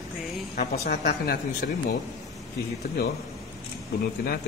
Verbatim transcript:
Okay. Tapos hatakin natin yung sa remote, hihitan nyo, bunutin natin.